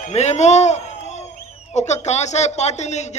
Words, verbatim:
మేము ఒక కాషాయ పార్టీని